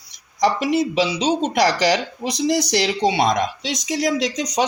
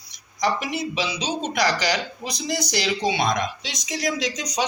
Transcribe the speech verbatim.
अपनी बंदूक उठाकर उसने शेर को मारा। तो इसके लिए हम देखते हैं फर्स्ट